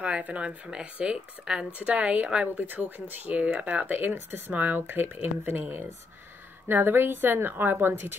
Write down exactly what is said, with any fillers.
Hi, and I'm from Essex, and today I will be talking to you about the Insta Smile Clip-In Veneers. Now, the reason I wanted